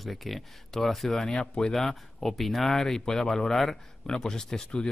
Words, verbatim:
de que toda la ciudadanía pueda opinar y pueda valorar, bueno, pues este estudio